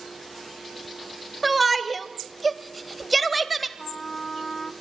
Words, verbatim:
Who are you? Get away from me!